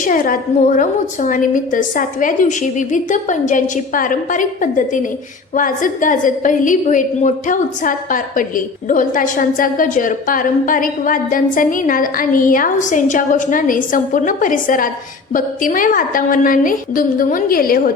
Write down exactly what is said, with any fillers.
शहरात मोहरम उत्सवानिमित्त सातव्या दिवशी विविध पंजांची पारंपरिक पद्धतीने वाजत गाजत पहिली भेट मोठ्या उत्साहात पार पडली। ढोल ताशांचा गजर, पारंपरिक वाद्यांचा निनाद आणि या हुसेनच्या घोषणाने संपूर्ण परिसरात भक्तिमय वातावरणाने दुमदुमून गेले होते।